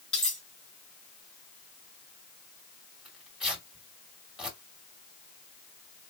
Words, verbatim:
(no speech)